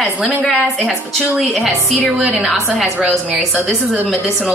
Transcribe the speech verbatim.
It has lemongrass, it has patchouli, it has cedarwood, and it also has rosemary. So this is a medicinal